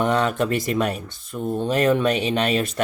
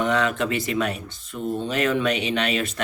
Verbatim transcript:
Mga Kabisi Minds. So ngayon may inayos tayo